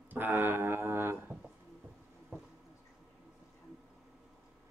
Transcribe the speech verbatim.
uh,